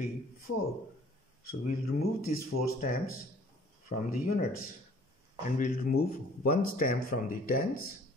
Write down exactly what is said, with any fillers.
three, four. So we'll remove these four stamps from the units, and we'll remove one stamp from the tens